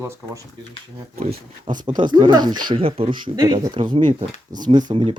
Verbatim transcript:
Будь ласка, ваше прізвище, ім'я, по батькові. А з податку радіють, що я порушую порядок, розумієте? Смисл мені